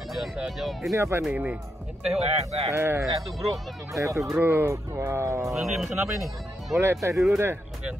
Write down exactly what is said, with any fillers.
Biasa aja Om. Ini apa nih ini? Teh Om. Teh, teh. Teh tubruk. Teh tubruk. Wow. Nanti pesan apa ini? Boleh teh dulu deh. Oke.